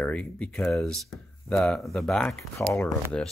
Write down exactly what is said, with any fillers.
because the, the back collar of this